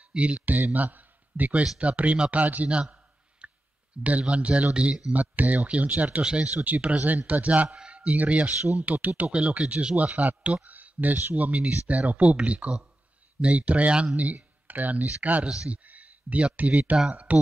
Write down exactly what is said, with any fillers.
il tema di questa prima pagina del Vangelo di Matteo, che in un certo senso ci presenta già in riassunto tutto quello che Gesù ha fatto nel suo ministero pubblico, nei tre anni, tre anni scarsi di attività pubblica.